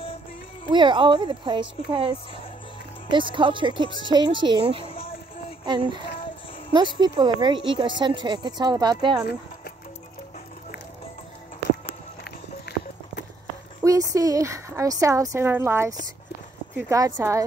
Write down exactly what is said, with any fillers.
we are all over the place because this culture keeps changing, and most people are very egocentric. It's all about them. We see ourselves and our lives through God's eyes.